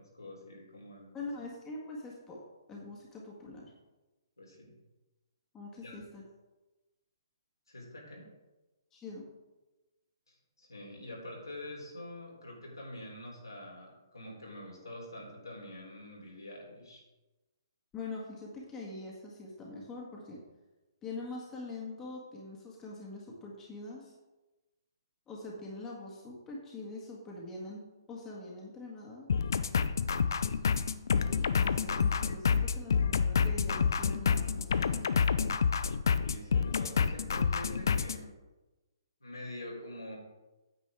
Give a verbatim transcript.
Bueno, es que pues es pop, es música popular. Aunque sí está chido. Bueno, fíjate que ahí esta sí está mejor porque tiene más talento, tiene sus canciones súper chidas. O sea, tiene la voz súper chida y súper bien, en- o sea, bien entrenada. Y siento, siento que es de que medio como